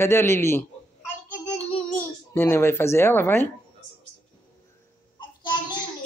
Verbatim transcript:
Cadê a Lili? Cadê a Lili? Neném vai fazer ela, vai?